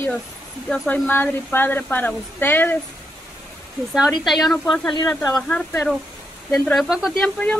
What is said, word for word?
Dios, yo soy madre y padre para ustedes. Quizá ahorita yo no puedo salir a trabajar, pero dentro de poco tiempo yo